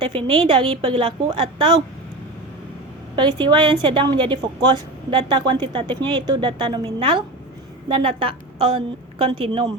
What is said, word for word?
Stephanie dari perilaku atau peristiwa yang sedang menjadi fokus. Data kuantitatifnya itu data nominal dan data on continuum.